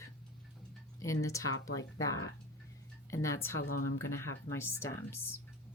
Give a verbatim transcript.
in the top like that. And that's how long I'm going to have my stems.